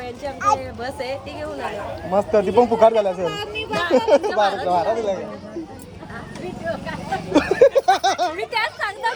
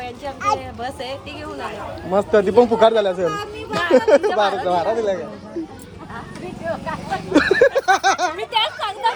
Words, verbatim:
यांची आमची बस आहे ती घेऊन आले. मस्त ती पण पुकार झाला असेल. मी त्याच सांगणार